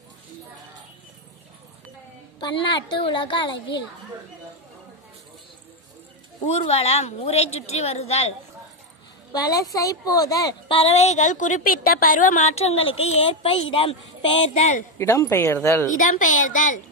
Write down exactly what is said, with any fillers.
பன்னாட்டு உலக அளவில். ஊர்வலம் ஊரை சுற்றி வருதல். வலசை போதல் பறவைகள் குறிப்பிட்ட பருவ மாற்றங்களுக்கு ஏற்ப இடம் பெயர்தல். இடம்பெயர்தல் இடம்பெயர்தல்